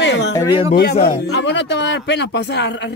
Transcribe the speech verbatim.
Bueno, no te va a dar pena pasar arriba.